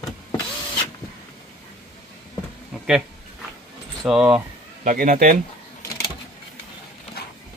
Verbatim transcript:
Okay. So, plug in natin.